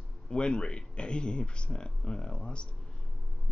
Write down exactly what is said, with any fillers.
Win rate eighty-eight percent. I mean, I lost